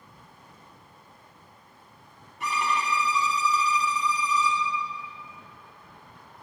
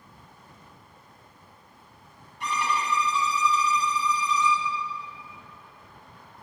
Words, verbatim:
(no speech)